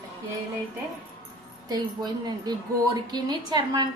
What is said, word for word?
ఏదైతే తెగిపోయిందండి గోరికిని చర్మానికి